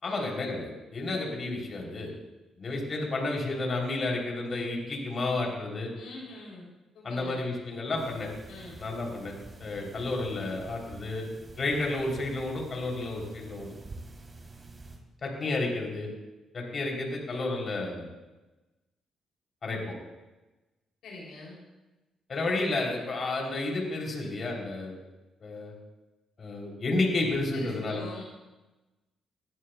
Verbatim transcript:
ஆமாங்க. என்னங்க என்னங்க பெரிய விஷயம் அது? சின்ன வயசுலேருந்து பண்ண விஷயம் தானே. அம்மில அரைக்கிறது, இந்த இட்லிக்கு மாவு ஆட்டுறது. ம்ஹ்ம். அந்த சூப்பருங்க. மாரி விஷயங்கள்லாம் பண்ணேன். ம். நான் தான் பண்ணேன். அ கல்லோரல்ல ஆட்டுறது, கிரைண்டர்ல ஒரு சைடுல ஓடும், கல்லோரல்ல ஒரு சைடுல ஓடும். சட்னி அரைக்கிறது. சட்னி அரைக்கிறது கல்லோரல்ல அரைப்போம். சரிங்க. வேற வழி இல்ல. இப்ப அந்த இது பெருசு இல்லையா? அந்த அ அ எண்ணிக்கை பெருசுன்றதுனால. பெருசுங்களும்